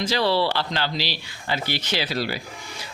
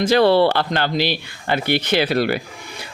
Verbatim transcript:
যে ও আপনা আপনি আর কি খেয়ে ফেলবে।